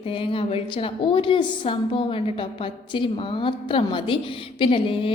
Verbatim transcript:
തേങ്ങ വെളിച്ചെണ്ണ ഒരു സംഭവം വേണ്ട കേട്ടോ, പച്ചരി മാത്രം മതി. പിന്നെ ലേ